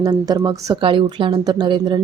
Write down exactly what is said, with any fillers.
नंतर मग सकाळी उठल्यानंतर नरेंद्रने